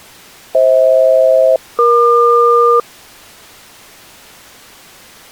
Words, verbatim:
(no speech)